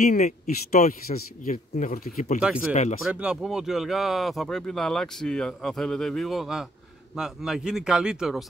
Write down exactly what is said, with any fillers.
είναι οι στόχοι σας για την αγροτική πολιτική της Πέλλας? Πρέπει να πούμε ότι ο ΕΛΓΑ θα πρέπει να αλλάξει, αν θέλετε, λίγο, να, να, να γίνει καλύτερο.